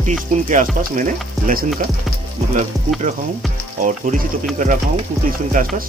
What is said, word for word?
teaspoon के आसपास मैंने लहसुन का मतलब कूट रखा हूँ और थोड़ी सी चॉपिंग कर रखा हूँ टू टीस्पून के आसपास